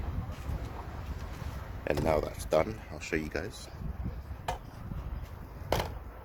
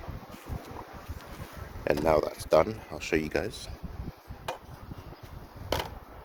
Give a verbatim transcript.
And now that's done, I'll show you guys.